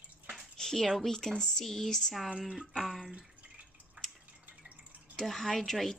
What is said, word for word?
Here we can see some um, dehydrated